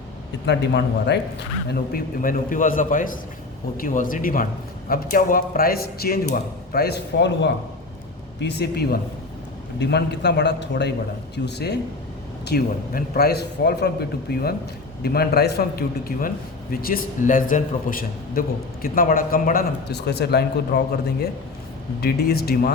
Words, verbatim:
इतना डिमांड हुआ, right. When OP when OP was the price, Oki was the demand. अब क्या हुआ, प्राइस चेंज हुआ, प्राइस फॉल हुआ, पी से पी वन, डिमांड कितना बढ़ा, थोड़ा ही बढ़ा, क्यू से Q one. When price fall from P to P one, demand rise from Q to Q one which is less than proportion. देखो कितना बढ़ा, कम बढ़ा ना, तो इसको ऐसे लाइन को ड्रॉ कर देंगे, डी डी इज डिमांड